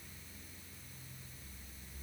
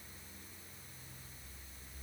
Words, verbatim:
(no speech)